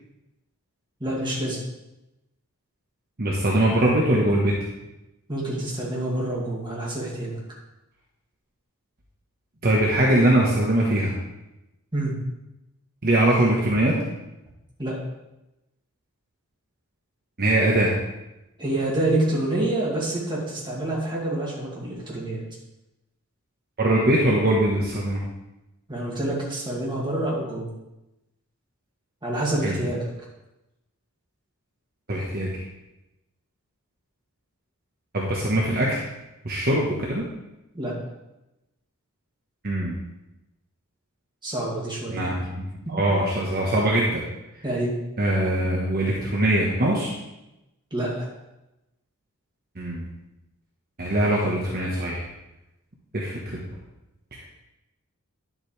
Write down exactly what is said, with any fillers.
لا مش لازم. بستخدمها بره البيت ولا جوه البيت؟ ممكن تستخدمها بره وجوه على حسب احتياجك. طيب الحاجة اللي أنا بستخدمها فيها مم. ليها علاقة بالإلكترونيات؟ لا. إن هي أداة. هي أداة إلكترونية بس أنت بتستعملها في حاجة ملهاش علاقة بالإلكترونيات. بره البيت ولا جوه البيت بستخدمها؟ ما أنا قلت لك تستخدمها بره أو جوه على حسب حلو. احتياجك. طب احتياجي. طب بستخدمها في الأكل والشرب وكده؟ لا. امم صعبة دي شوية. نعم. اه ش- صعبة جدا. أيوة. آه وإلكترونية، ماوس؟ لا. امم يعني لها علاقة بالإلكترونيات صحيح. تفرق كده.